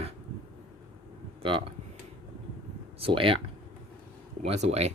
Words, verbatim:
ก็สวยอ่ะผมว่าสวย